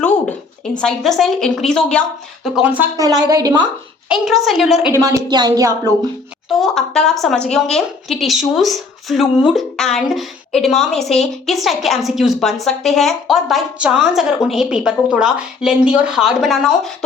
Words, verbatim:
Fluid inside the cell increase हो गया, तो कौन सा कहलाएगा एडिमा? इंट्रासेल्युलर एडिमा लिख के आएंगे आप लोग। तो अब तक आप समझ गए होंगे कि टिश्यूज, फ्लूइड एंड एडिमा में से किस टाइप के एमसीक्यूज बन सकते हैं, और बाय चांस अगर उन्हें पेपर को थोड़ा लेंदी और हार्ड बनाना हो तो